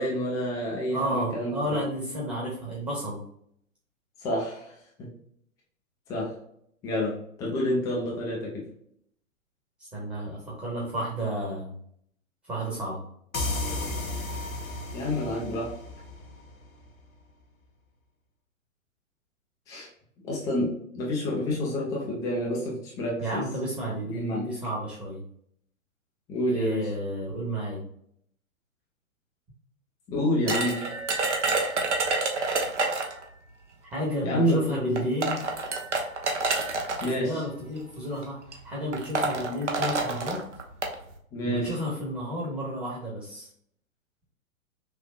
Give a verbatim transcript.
ولا اي حاجه من اه الكلام اه، ده. لا دي استنى عارفها، البصل. صح. صح. جدع. طب قول انت يلا ثلاثه كده. استنى افكر لك في واحدة، في واحدة صعبة. يا عم معاك بقى. اصلا مفيش مفيش وزاره تقف قدامي، انا بس ما كنتش يا مركز عم طب لسه. اسمع، دي دي دي, دي صعبة شوية. قول يا باشا. إيه، قول معايا. قول يا عم. حاجة يا عم بتشوفها بالليل. ماشي. لا بفتكر فزورة صح. حاجة بتشوفها بالليل ثلاث مرات، ماشي. وبتشوفها في النهار مرة واحدة بس.